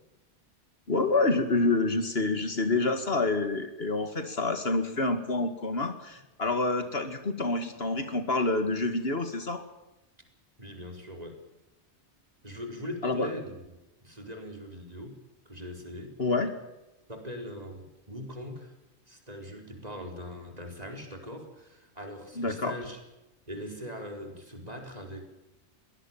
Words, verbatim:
Ouais, ouais, je, je, je sais, je sais déjà ça. Et, et en fait, ça, ça nous fait un point en commun. Alors, euh, t'as- du coup, tu as envie, t'as envie qu'on parle de jeux vidéo, c'est ça? Oui, bien sûr, ouais. Je, veux- je voulais te Alors, parler euh, de ce dernier jeu vidéo que j'ai essayé. ouais, Ça s'appelle euh, Wukong. C'est un jeu qui parle d'un d'un singe, d'accord? Alors, ce d'accord. singe est laissé euh, de se battre avec